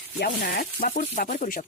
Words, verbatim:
या उन्हाळ्यात वापर वापर करू शकतो.